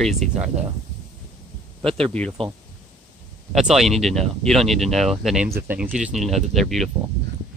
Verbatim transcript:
trees these are, though. But they're beautiful. That's all you need to know. You don't need to know the names of things. You just need to know that they're beautiful.